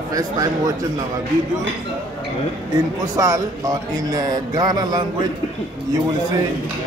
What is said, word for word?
First time watching our video in Kosal or in uh, Ghana language, you will say